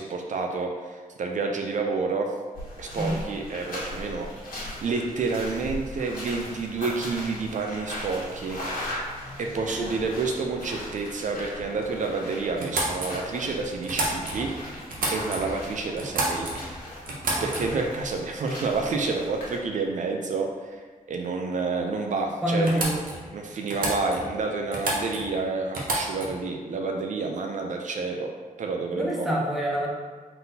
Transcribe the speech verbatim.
portato dal viaggio di lavoro, sporchi, eh, almeno letteralmente ventidue chili di panni sporchi. E posso dire questo con certezza perché è andato in lavanderia, ha messo una lavatrice da sedici chili e una lavatrice da sei, perché noi a casa abbiamo una lavatrice da quattro chili e mezzo e non, non va, cioè non finiva mai. È andato in lavanderia, asciugato lì, lavanderia, manna dal cielo, però dovrebbe... Dove sta poi la lavatrice?